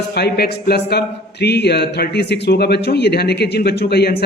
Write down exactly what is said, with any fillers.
five x plus का three thirty six होगा बच्चों, ये ध्यान रखिए जिन बच्चों का ये आंसर